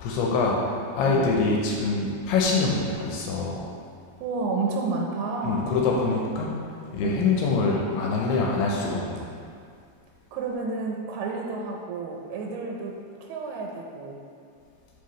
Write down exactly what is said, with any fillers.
부서가 아이들이 지금 팔십 명 되고 있어. 우와, 엄청 많다. 음, 그러다 보니까 이게 행정을 안 하려면 안 할 수가 없네. 그러면은 관리도 하고 애들도 케어해야 되고